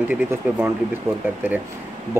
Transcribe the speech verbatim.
थी तो उस पर बाउंड्री भी स्कोर करते रहे।